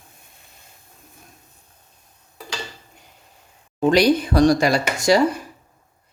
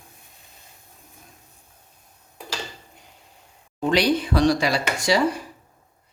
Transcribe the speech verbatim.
പുളി ഒന്ന് തിളച്ച്